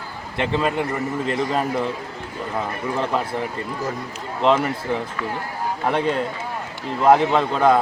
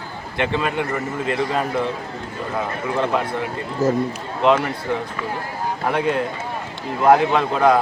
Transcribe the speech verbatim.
జగ్గమెట్ల రెండు మూడు వెలుగు అండ్ గురుకుల పాఠశాల టీము గవర్నమెంట్ స్కూల్. అలాగే ఈ వాలీబాల్ కూడా